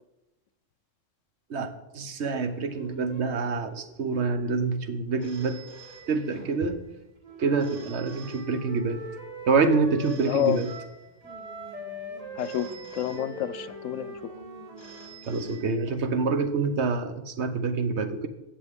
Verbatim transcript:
لا ازاي، بريكنج باد ده اسطوره يعني، لازم تشوف بريكنج باد. تبدا كده كده تبقى لازم تشوف بريكنج باد. اوعد ان انت تشوف بريكنج اه باد. هشوف، طالما انت رشحتهولي هشوفه. خلاص اوكي، اشوفك المره الجايه تكون انت سمعت بريكنج باد.